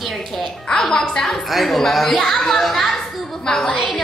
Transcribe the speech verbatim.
Scary cat. I walked out of school. I ain't gonna lie. Yeah, I walked out of school before. My